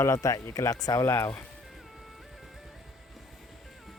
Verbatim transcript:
เราแต่เอกลักษณ์สาวลาว